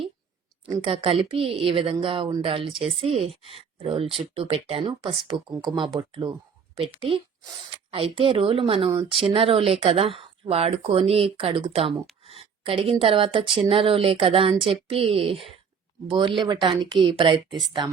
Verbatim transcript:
ఇంకా కలిపి ఈ విధంగా ఉండ్రాళ్ళు చేసి రోలు చుట్టూ పెట్టాను. పసుపు కుంకుమ బొట్లు పెట్టి, అయితే రోలు మనం చిన్న రోలే కదా వాడుకొని కడుగుతాము. కడిగిన తర్వాత చిన్న రోలే కదా అని చెప్పి బోర్లివ్వటానికి ప్రయత్నిస్తాము.